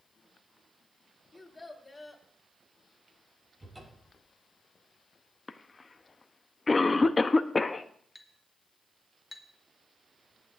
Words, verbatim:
You go, girl.